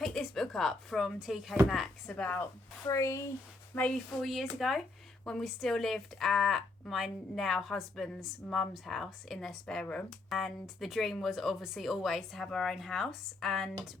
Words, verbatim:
picked this book up from T K Maxx about three, maybe four years ago, when we still lived at my now husband's mum's house in their spare room. And the dream was obviously always to have our own house. And